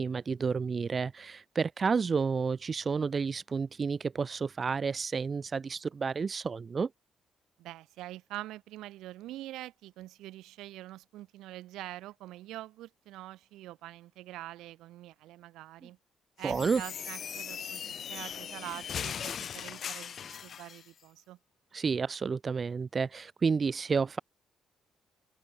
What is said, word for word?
prima di dormire. Per caso ci sono degli spuntini che posso fare senza disturbare il sonno? Beh, se hai fame prima di dormire, ti consiglio di scegliere uno spuntino leggero come yogurt, noci o pane integrale con miele, magari. Buono. Evita snack troppo zuccherati o salati, questo per evitare di disturbare il riposo. Sì, assolutamente. Quindi se ho